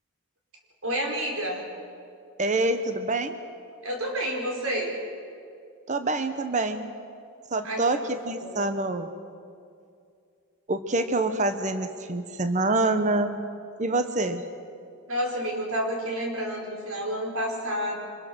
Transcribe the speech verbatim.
Oi, amiga. Ei, tudo bem? Eu tô bem, e você? Tô bem também. Só Ai, tô que aqui bom. pensando o que que eu vou fazer nesse fim de semana. E você? Nossa, amiga, eu tava aqui lembrando do final do ano passado.